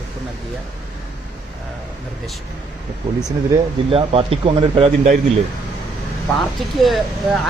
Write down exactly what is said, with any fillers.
നൽകിയ നിർദ്ദേശം. പോലീസിനെതിരെ ജില്ലാ പാർട്ടിക്കും അങ്ങനെ ഒരു പരാതി ഉണ്ടായിരുന്നില്ലേ? പാർട്ടിക്ക്